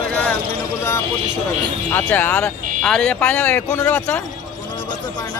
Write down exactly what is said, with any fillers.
আচ্ছা, আর আর এই পাইনাপেল কোনের বাচ্চা? কোনের বাচ্চা পাইনাপেল